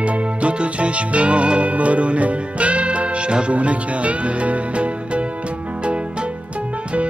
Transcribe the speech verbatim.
دوتا چشمام بارونه شبونه کرده.